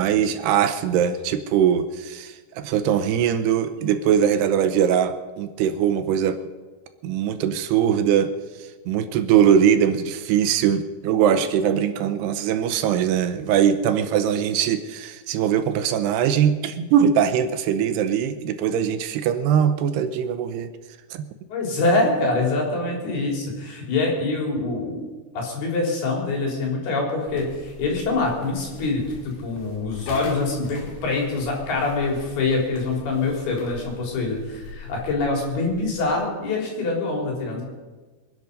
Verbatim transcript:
mais ácida, tipo, as pessoas estão rindo e depois da risada ela virar um terror, uma coisa muito absurda, muito dolorida, muito difícil. Eu gosto que ele vai brincando com nossas emoções, né? Vai também fazendo a gente se envolver com o personagem, ele tá rindo, tá feliz ali, e depois a gente fica, não, pô, tadinho, vai morrer. Pois é, cara, exatamente isso. E, é, e o, o- a subversão dele assim, é muito legal porque eles estão lá com um espírito, tipo, os olhos assim bem pretos, a cara meio feia, que eles vão ficando meio feios quando eles estão possuídos. Aquele negócio bem bizarro e eles tirando onda, tirando.